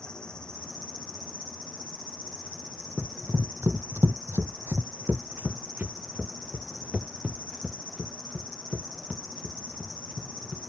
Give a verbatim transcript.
(no speech)